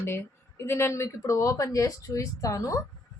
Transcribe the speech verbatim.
ఇది నేను మీకు ఇప్పుడు ఓపెన్ చేసి చూపిస్తాను.